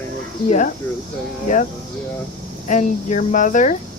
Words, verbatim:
Yeah. Yep. Yeah. And your mother?